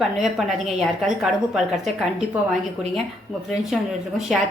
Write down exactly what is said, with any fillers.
பண்ணவே பண்ணாதீங்க. யாருக்காவது கரும்பு பால் கிடச்சா கண்டிப்பாக வாங்கி குடிங்க. உங்கள் ஃப்ரெண்ட்ஸ் ஷேர்